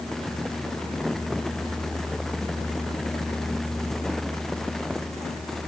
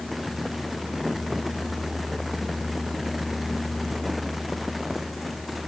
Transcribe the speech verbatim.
(no speech)